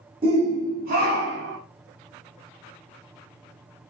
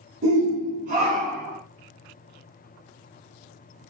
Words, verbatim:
(no speech)